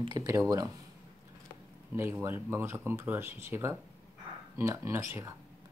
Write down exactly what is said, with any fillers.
pero bueno, da igual, vamos a comprobar si se va. No, no se va.